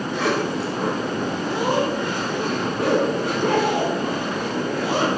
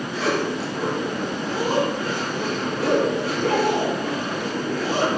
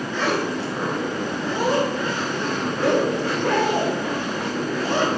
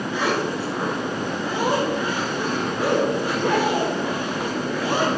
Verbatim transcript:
(no speech)